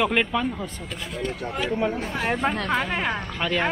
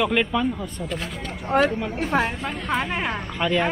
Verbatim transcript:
Chocolate पान और साधा पान और तुम्हाला फायर पान खाना है यार. अरे यार